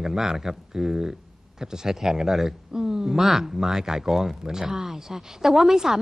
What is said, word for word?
กันมากนะครับคือแทบจะใช้แทนกันได้เลยมากมายก่ายกองเหมือนกันใช่ใช่แต่ว่าไม่สามารถ